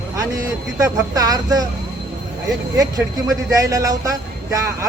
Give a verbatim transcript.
आणि तिथं फक्त अर्ज एक एक खिडकीमध्ये द्यायला लावता. त्या